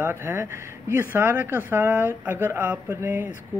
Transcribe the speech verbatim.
हैं। ये सारा का सारा अगर आपने इसको